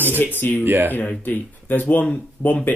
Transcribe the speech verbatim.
it hits you, yeah. you know, deep. There's one one bit